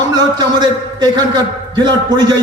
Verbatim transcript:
মামলা হচ্ছে আমাদের এখানকার জেলার পরিযায়ী